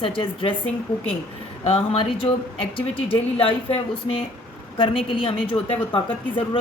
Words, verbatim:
such as dressing, cooking, हमारी जो activity daily life है उसमें करने के लिए हमें जो होता है वो ताकत की ज़रूरत